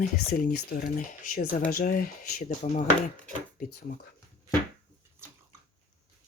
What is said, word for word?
Сильні сторони, що заважає, що допомагає підсумок.